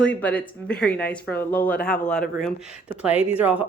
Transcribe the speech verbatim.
but it's very nice for Lola to have a lot of room to play. These are all